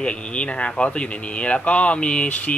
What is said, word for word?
อย่างนี้นะฮะเขาจะอยู่ในนี้แล้วก็มีชี